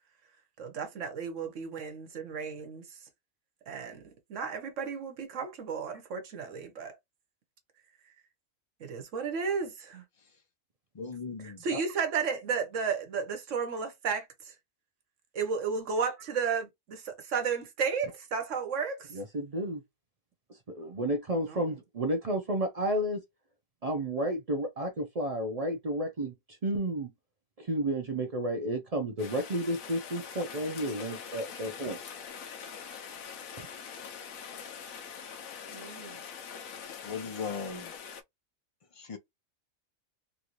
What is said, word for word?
there definitely will be winds and rains, and not everybody will be comfortable, unfortunately, but it is what it is. Well, So you said that it the the the, the storm will affect it will it will go up to the the s- southern states. That's how it works. yes, it do. When it comes from No. when it comes from the islands, I'm right. Dir- I can fly right directly to Cuba and Jamaica. Right, it comes directly to this, this point right here. Right at that point. Mm. what is um shit